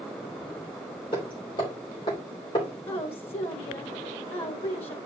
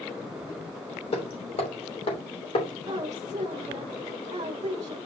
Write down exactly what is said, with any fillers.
Oh, Sylvia. Oh, Richard.